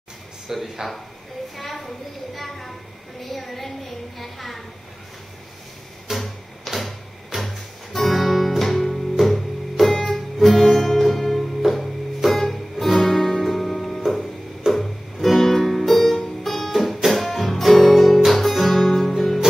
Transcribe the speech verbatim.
สวัสดีครับสวัสดีครับผมชื่อลิต้าครับวันนี้จะมาเล่นเพลงแพ้ทาง